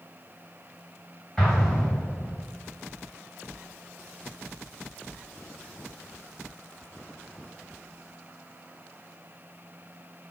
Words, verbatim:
(no speech)